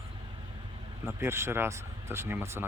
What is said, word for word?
Na pierwszy raz też nie ma co